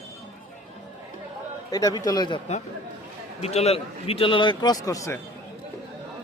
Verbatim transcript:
এটা বিটলের জাত না, বিটলের বিটলের ক্রস করছে।